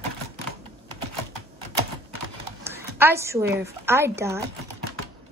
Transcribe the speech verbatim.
I swear if I die,